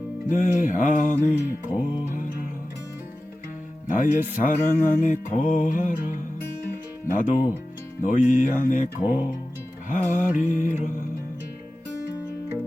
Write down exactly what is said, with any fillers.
내 안에 거하라 나의 사랑 안에 거하라 나도 너희 안에 거하리라